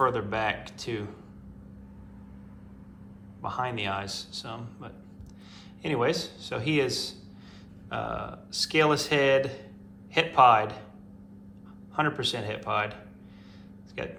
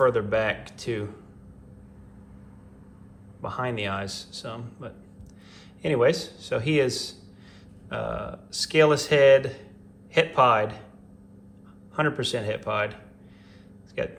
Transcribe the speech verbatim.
further back to behind the eyes some. But anyways, so he is uh, scaleless head, het pied, one hundred percent het pied. He's got